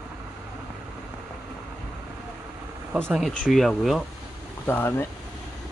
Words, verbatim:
화상에 주의하고요. 그 다음에